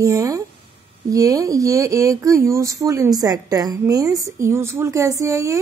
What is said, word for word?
है ये ये एक यूजफुल इंसेक्ट है। मीन्स यूजफुल कैसे है ये,